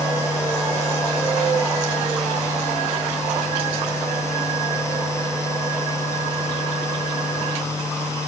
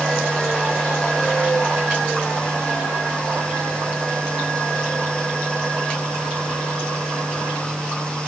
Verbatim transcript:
(no speech)